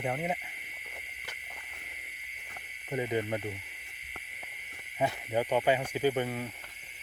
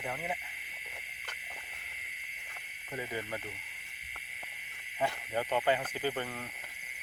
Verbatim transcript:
แถวนี้แหละก็เลยเดินมาดูฮะเดี๋ยวต่อไปเขาสิไปเบิ่ง